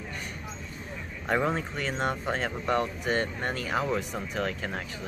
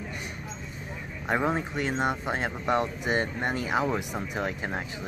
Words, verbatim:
Ironically enough, I have about uh, many hours until I can actually